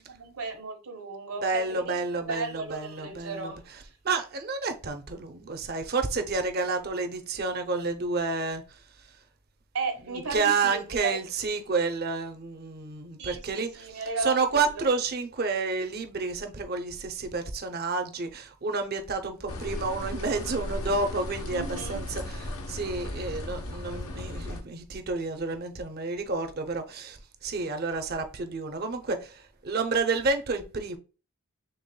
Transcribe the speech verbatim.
Comunque è molto lungo, cioè Bello, all'inizio bello, bello, bello, lo bello, bello. leggerò. Ma non è tanto lungo, sai, forse ti ha regalato l'edizione con le due, Eh, mi che pare di ha sì, anche il eh, sequel, mm, sì, perché sì, lì sì, mi ha regalato sono anche quattro o quello. cinque libri, sempre con gli stessi personaggi, uno ambientato un po' prima, uno in mezzo, uno dopo, quindi è Mm. abbastanza... Sì, eh, no- non- i, i titoli naturalmente non me li ricordo, però sì, allora sarà più di uno. Comunque, L'ombra del vento è il primo.